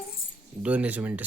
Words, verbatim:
दोनच मिनटं